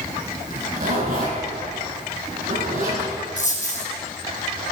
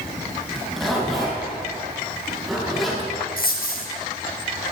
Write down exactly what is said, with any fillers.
(no speech)